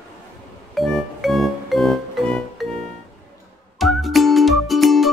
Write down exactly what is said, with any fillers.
(no speech)